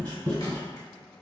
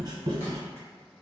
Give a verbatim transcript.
(no speech)